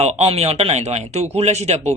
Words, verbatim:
အောင်မြင်အောင်တက်နိုင်သွားရင်သူအခုလက်ရှိတဲ့ပုံ